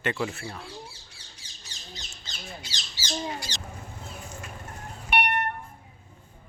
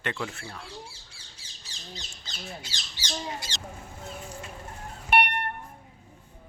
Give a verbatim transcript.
ਤੇ ਕੁਲਫੀਆਂ